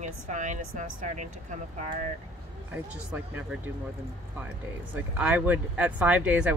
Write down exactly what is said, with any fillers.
is fine. It's not starting to come apart. I just like never do more than five days. Like I would, at five days, I